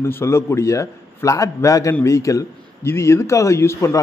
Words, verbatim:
சொல்லக்கூடிய ஃப்ளாட் வேகன் வெஹிக்கிள் இது எதுக்காக யூஸ் பண்ணுறாங்க